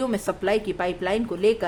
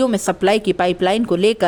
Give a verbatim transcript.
में सप्लाई की पाइपलाइन को लेकर